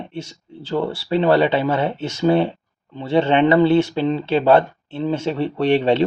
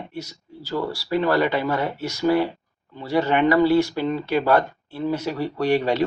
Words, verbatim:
इस जो स्पिन वाला टाइमर है इसमें मुझे रैंडमली स्पिन के बाद इनमें से कोई कोई एक वैल्यू